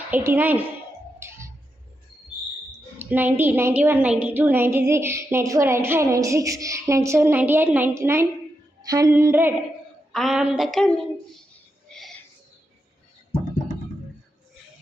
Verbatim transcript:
eighty-nine, ninety, ninety-one, ninety-two, ninety-three, ninety-four, ninety-five, ninety-six, ninety-seven, ninety-eight, ninety-nine, one hundred. I am the coming.